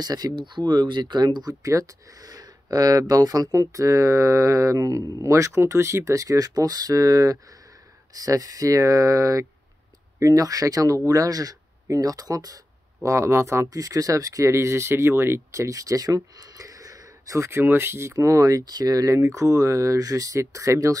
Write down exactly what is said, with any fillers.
Ça fait beaucoup, euh, vous êtes quand même beaucoup de pilotes. Euh, bah, en fin de compte, euh, moi je compte aussi parce que je pense euh, ça fait euh, une heure chacun de roulage, une heure trente. Enfin plus que ça parce qu'il y a les essais libres et les qualifications. Sauf que moi physiquement avec euh, la muco, euh, je sais très bien